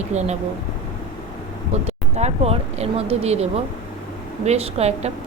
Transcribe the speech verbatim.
নেড়ে নেব। তারপর এর মধ্যে দিয়ে দেব বেশ কয়েকটা